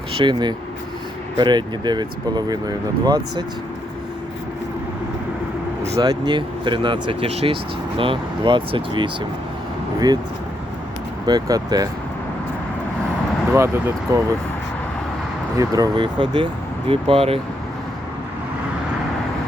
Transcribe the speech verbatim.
Шини передні дев'ять з половиною на двадцять, задні тринадцять і шість на двадцять вісім від Б К Т. Два додаткових гідровиходи, дві пари.